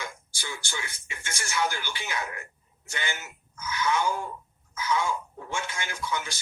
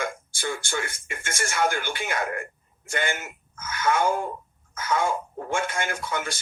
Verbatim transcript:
So, so if, if this is how they're looking at it, then how, how, what kind of conversation